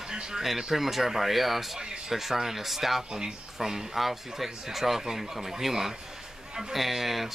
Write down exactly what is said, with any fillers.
and pretty much everybody else. They're trying to stop him from obviously taking control of him becoming human. And